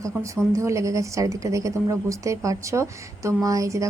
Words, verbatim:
এখন সন্ধেও লেগে গেছে, চারিদিকটা দেখে তোমরা বুঝতেই পারছো। তো মা এই যে